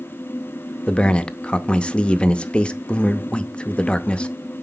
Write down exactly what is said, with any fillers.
The baronet caught my sleeve and his face glimmered white through the darkness.